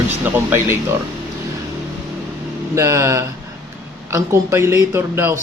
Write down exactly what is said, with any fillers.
na compilator na ang compilator daw